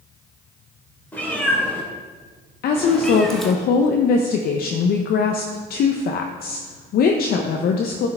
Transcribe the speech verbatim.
As a result of the whole investigation, we grasped two facts, which, however, disclose